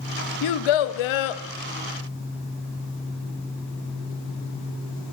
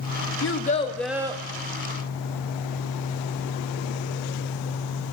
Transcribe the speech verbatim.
You go, girl.